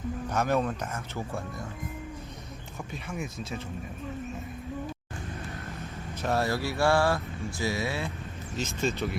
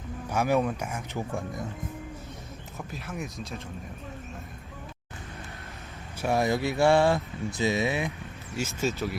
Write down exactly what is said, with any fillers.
밤에 오면 딱 좋을 것 같네요. 커피 향이 진짜 좋네요. 네. 자, 여기가 이제 이스트 쪽이